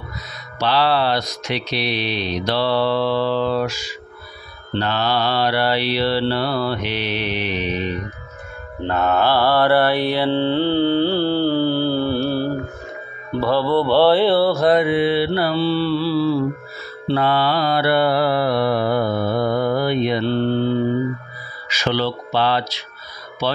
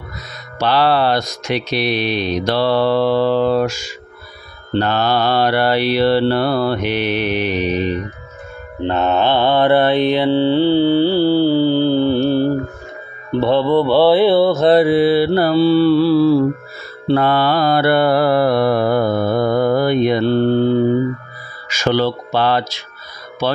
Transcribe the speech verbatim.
পাঁচ থেকে দশ। নারায়ণ হে নারায়ণ ভবভয়হরণম নারায়ণ। শ্লোক পাঁচ।